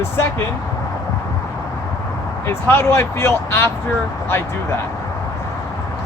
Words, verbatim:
The second is, how do I feel after I do that?